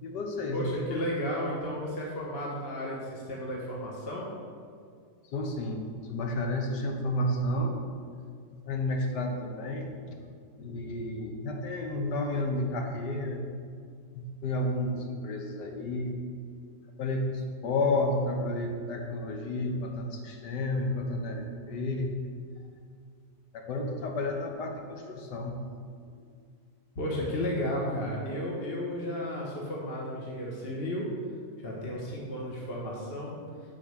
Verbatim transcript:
E você? Poxa, que legal. Então você é formado na área de sistema da informação? Sou sim, sou bacharel em sistema de informação, fazendo mestrado também, e já tenho nove anos de carreira, fui em algumas empresas aí, trabalhei com suporte, trabalhei com tecnologia, implantando sistema, implantando E R P. Agora eu estou trabalhando na parte de construção. Poxa, que legal, cara. Eu, eu já sou formado em engenheiro civil, já tenho cinco anos de formação.